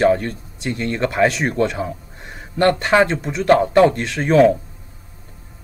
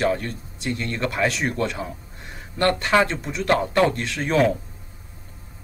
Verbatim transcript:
脚就进行一个排序过程，那他就不知道到底是用